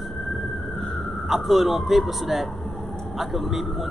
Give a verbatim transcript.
I put it on paper so that I could maybe one